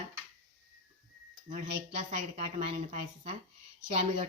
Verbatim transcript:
ನೋಡಿ high class ಆಗಿದೆ ಕಾಟು ಮಾವಿನ ಪಾಯಸ ಸಹ ಶ್ಯಾಮಿಗೆ